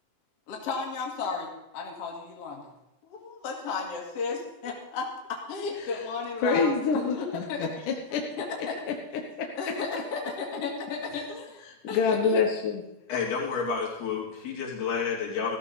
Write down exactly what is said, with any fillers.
LaTanya, I'm sorry. I didn't call you Yolanda. LaTanya, sis. Good morning, praise God bless you. Hey, don't worry about it, Swoop. She just glad that y'all